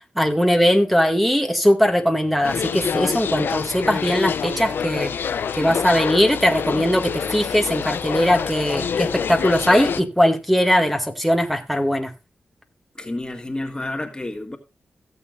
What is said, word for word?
algún evento ahí, es súper recomendada. Así que eso, en cuanto sepas bien las fechas que, que vas a venir, te recomiendo que te fijes en cartelera qué, qué espectáculos hay y cualquiera de las opciones va a estar buena. Genial, genial, Juan. Ahora que, bueno,